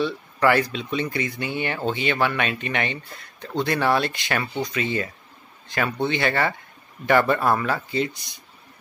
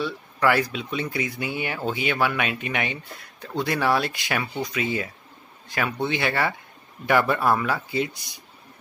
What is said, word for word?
Price बिल्कुल increase नहीं है, वही है वन नाइन्टी नाइन। तो उहदे नाल एक शैम्पू फ्री है, शैम्पू भी हैगा डाबर आमला किड्स